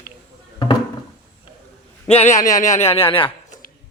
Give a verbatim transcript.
เนี่ยเนี่ยเนี่ยเนี่ยเนี่ยเนี่ย